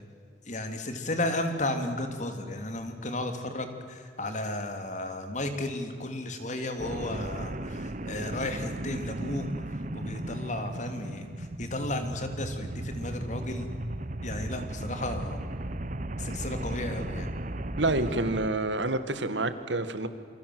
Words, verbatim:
يعني سلسلة أمتع من جود فاذر. يعني أنا ممكن أقعد أتفرج على مايكل كل شوية وهو آه، رايح ينتقم لأبوه، وبيطلع فاهم ي- يطلع المسدس ويديه في دماغ الراجل. يعني لا بصراحة سلسلة قوية أوي يعني. لا يمكن، آه، انا اتفق معاك في النقطه